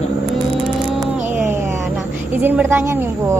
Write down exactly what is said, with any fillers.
Hmm, iya, iya. Nah, izin bertanya nih Bu,